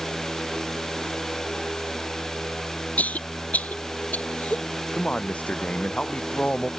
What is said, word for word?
Come on, Mister Damon, help me throw him.